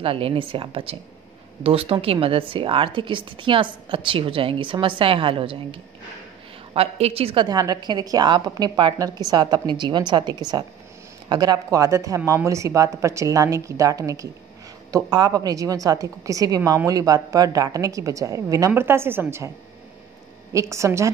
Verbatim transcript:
लेने से आप बचें। दोस्तों की मदद से आर्थिक स्थितियाँ अच्छी हो जाएंगी, समस्याएं हल हो जाएंगी। और एक चीज़ का ध्यान रखें, देखिए आप अपने पार्टनर के साथ, अपने जीवन साथी के साथ अगर आपको आदत है मामूली सी बात पर चिल्लाने की, डांटने की, तो आप अपने जीवन साथी को किसी भी मामूली बात पर डांटने की बजाय विनम्रता से समझाएं। एक समझाने